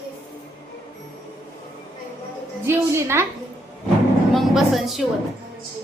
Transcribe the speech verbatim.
जेवली ना मग बसन शिवत.